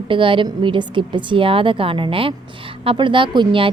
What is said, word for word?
കൂട്ടുകാരും video skip ചെയ്യാതെ കാണണേ. അപ്പോൾ ഇതാ കുഞ്ഞാ